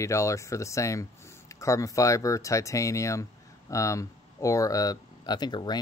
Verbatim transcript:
eighty dollars for the same carbon fiber, titanium, um, or a, I think a rain